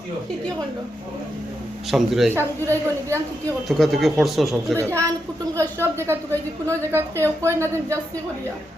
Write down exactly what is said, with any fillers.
তৃতীয় খণ্ড সামজুরাই সামজুরাই গণিগ্রাম তৃতীয় খণ্ড তোকা তোকে পড়ছো সব জায়গা জান কুটুম সব জায়গা তোকা যে কোনো জায়গা কেউ কই না দেন জাস্তি করিয়া